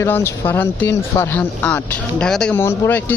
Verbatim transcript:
Launch Farhan তিন, ফারহান আট। ঢাকা থেকে মোহনপুরা একটি